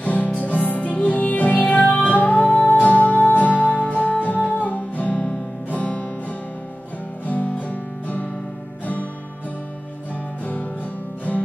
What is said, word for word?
(no speech)